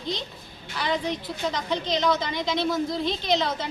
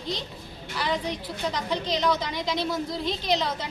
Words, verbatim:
ही अर्ज इच्छुकता दाखल केला होता आणि त्यांनी मंजूरही केला होता.